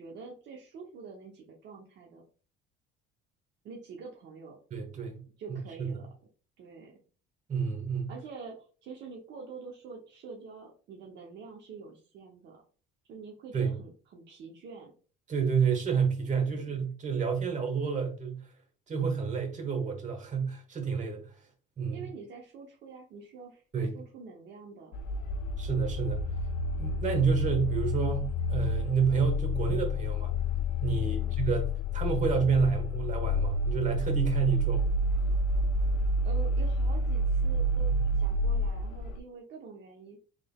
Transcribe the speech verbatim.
觉得最舒服的那几个状态的那几个朋友对对，就可以是的，了。对，嗯嗯，而且其实你过多的社社交，你的能量是有限的，就你会觉得对。很很疲倦。对对对，是很疲倦，就是这聊天聊多了，就就会很累，这个我知道，是挺累的。嗯，因为你在输出呀，你需要输对，出能量的。是的，是的。嗯那你就是比如说，呃，你的朋友就国内的朋友嘛，你这嗯。个他们会到这边来来玩吗？你就来特地看你这种？呃，有好几次都想过来，然后因为各种原因